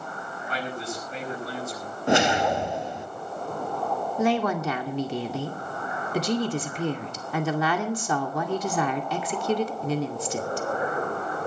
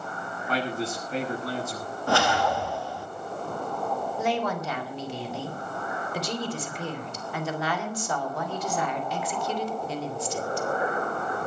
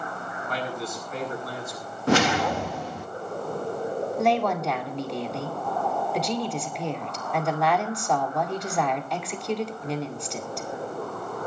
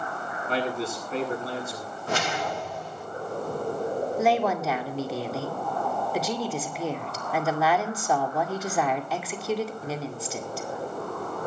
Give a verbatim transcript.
Height of this favored Lancer. Lay one down immediately. The genie disappeared, and Aladdin saw what he desired executed in an instant.